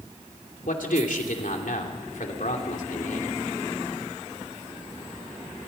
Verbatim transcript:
What to do she did not know, for the broth must be made.